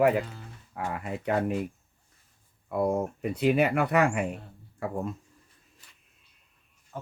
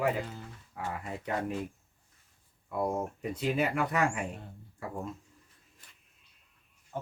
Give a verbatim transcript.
ว่าอยากอ่าให้อาจารย์นี่เอาเป็นชี้แนะแนวทางให้ครับผมเอา